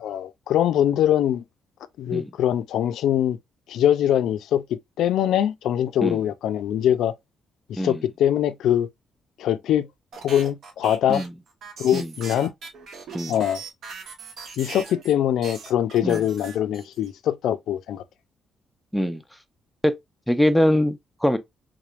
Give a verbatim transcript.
어 그런 분들은 그 음. 그런 정신 기저질환이 있었기 때문에 음. 정신적으로 약간의 문제가 음. 있었기 때문에 그 결핍 혹은 과다로 음. 음. 인한 음. 어 있었기 때문에 그런 음. 제작을 만들어낼 수 있었다고 생각해요. 음. 근데 대개는 그럼